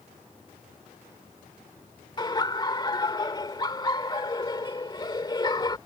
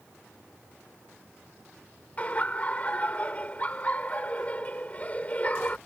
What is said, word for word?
(no speech)